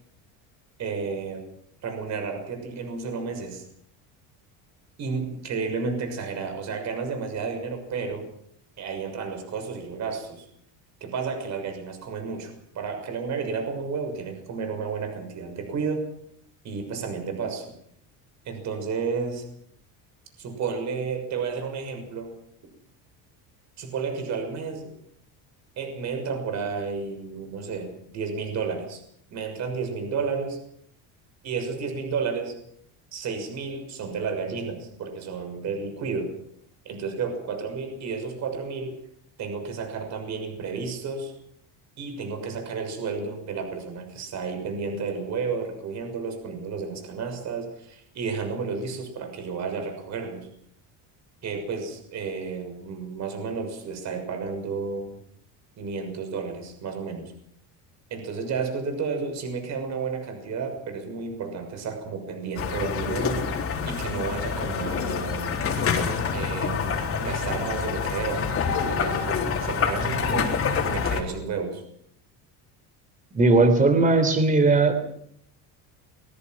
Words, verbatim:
eh, remunerarte a ti en un solo mes es increíblemente exagerada. O sea, ganas demasiado dinero, pero ahí entran los costos y los gastos. ¿Qué pasa? Que las gallinas comen mucho. Para que una gallina coma un huevo, tiene que comer una buena cantidad de cuido y pues también de pasto. Entonces, suponle, te voy a hacer un ejemplo. Suponle que yo al mes eh, me entran por ahí, no sé, diez mil dólares. Me entran diez mil dólares y esos diez mil dólares, seis mil son de las gallinas, porque son del cuido. Entonces quedo con cuatro mil y de esos cuatro mil tengo que sacar también imprevistos y tengo que sacar el sueldo de la persona que está ahí pendiente de los huevos, recogiéndolos, poniéndolos en las canastas y dejándomelos listos para que yo vaya a recogerlos. Que pues eh, más o menos le estaré pagando quinientos dólares, más o menos. Entonces ya después de todo eso sí me queda una buena cantidad, pero es muy importante estar como pendiente de ellos y que no vaya como eh, gastar más de lo que debo, porque al final me quedo sin huevos. De igual forma, es una idea